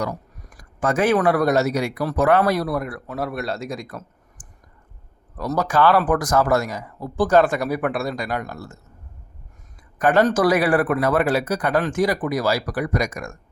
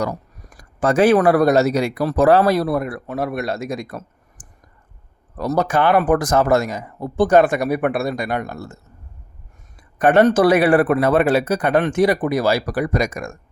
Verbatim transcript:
வரும். பகை உணர்வுகள் அதிகரிக்கும், பொறாமை உணர்வுகள் உணர்வுகள் அதிகரிக்கும். ரொம்ப காரம் போட்டு சாப்பிடாதீங்க, உப்பு காரத்தை கம்மி பண்ணுறது இன்றைய நாள் நல்லது. கடன் தொல்லைகள் இருக்கக்கூடிய நபர்களுக்கு கடன் தீரக்கூடிய வாய்ப்புகள் பிறக்கிறது.